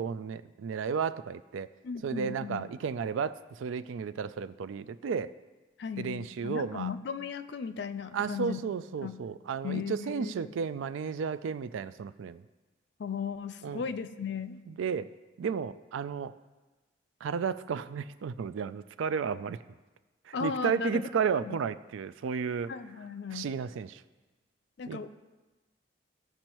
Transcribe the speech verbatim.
ね、狙いはとか言って、それでなんか意見があればっつって、それで意見が出たらそれを取り入れて、はい、で練習をまあまとめ役みたいな感じ。あ、そうそうそうそう。あの一応選手兼マネージャー兼みたいなその船の。おー、すごいですね。うん、で、でもあの体使わない人なので、あの疲れはあんまり肉体的疲れは来ないっていう、そういう不思議な選手。なんか